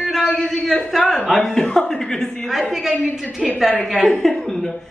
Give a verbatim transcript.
You're not using your thumb. I'm not gonna see it. I think I need to tape that again. No.